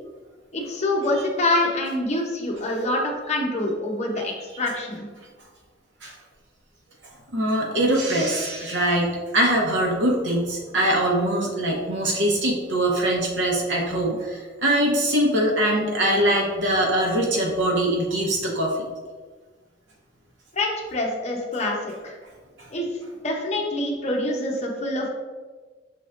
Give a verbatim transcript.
It's so versatile and gives you a lot of control over the extraction. Uh, Aeropress, right. I have heard good things. I almost like mostly stick to a French press at home. Uh, it's simple and I like the uh, richer body it gives the coffee. French press is classic. It definitely produces a full of